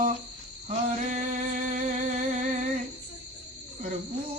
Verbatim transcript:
हरे कर्पूर